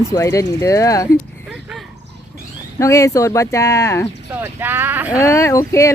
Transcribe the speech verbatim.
สวยเด้อนี่เด้อน้องเอโสดบ่จ้าโสดจ้าเอ้ยโอเค